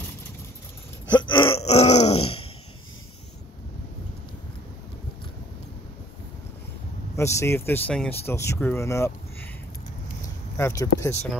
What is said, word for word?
Let's see if this thing is still screwing up after pissing around.